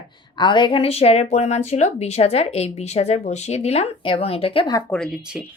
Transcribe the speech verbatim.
আমাদের এখানে শেয়ারের পরিমাণ ছিল বিশ হাজার, এই বিশ হাজার বসিয়ে দিলাম এবং এটাকে ভাগ করে দিচ্ছি।